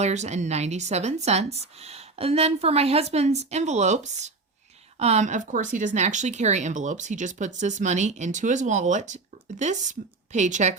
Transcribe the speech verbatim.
dollars and ninety-seven cents. And then for my husband's envelopes, um, of course, he doesn't actually carry envelopes. He just puts this money into his wallet. This paycheck